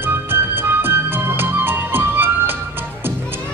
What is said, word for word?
(no speech)